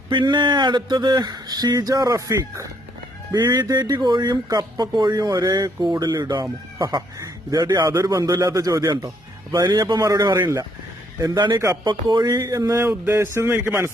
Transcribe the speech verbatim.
പിന്നെ അടുത്തത് Sheeja Rafeeq, B V തേറ്റി കോഴിയും കപ്പ കോഴിയും ഒരേ കൂടിലിടാമോ? ഇതായിട്ട് യാതൊരു ബന്ധമില്ലാത്ത ചോദ്യം കേട്ടോ. അപ്പൊ അതിന് ഞാൻ ഇപ്പൊ മറുപടി പറയുന്നില്ല. എന്താണ് ഈ കപ്പക്കോഴി എന്ന് ഉദ്ദേശിച്ചതെന്ന് എനിക്ക് മനസ്സിലായി.